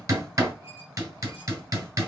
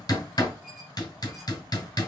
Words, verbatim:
(no speech)